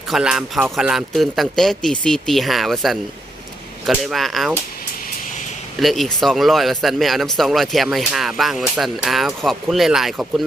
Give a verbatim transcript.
ขลามเผาขลามตื่นตั้งแต่ตีสี่ตีห้าว่าสั่นก็เลยว่าเอาเหลืออีกสองร้อยว่าสั่นแม่เอาน้ำสองร้อยแถมให้ห้าบ้างว่าสั่นเอาขอบคุณหลายๆขอบคุณ